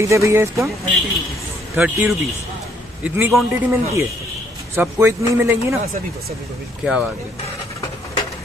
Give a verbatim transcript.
कितने भैया इसका? Thirty rupees. इतनी क्वांटिटी मिलती है? सबको इतनी मिलेगी ना? सभी को, सभी को। क्या बात है।